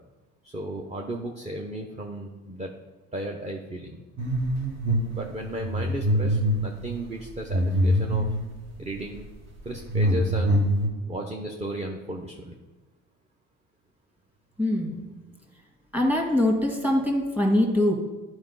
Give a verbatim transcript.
So audiobooks save me from that tired eye feeling. But when my mind is fresh, nothing beats the satisfaction of reading crisp pages and watching the story unfold visually. Hmm. And I've noticed something funny too.